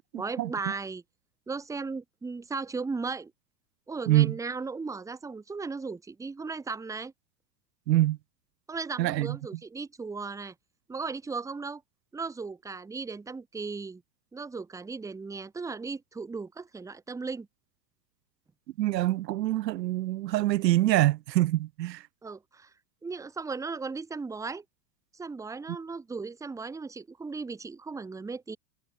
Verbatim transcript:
bói bài, nó xem sao chiếu mệnh. Ôi ừ. ngày nào nó cũng mở ra, xong suốt ngày nó rủ chị đi. Hôm nay rằm này, ừ. hôm nay rằm lại... bướm rủ chị đi chùa này. Mà có phải đi chùa không đâu, nó rủ cả đi đến Tam Kỳ, nó rủ cả đi đền nghè, tức là đi thụ đủ các thể loại tâm linh. Cũng hơi, hơi mê tín nhỉ. ừ. Nhưng xong rồi nó còn đi xem bói. Xem bói nó nó rủ đi xem bói, nhưng mà chị cũng không đi vì chị cũng không phải người mê tín.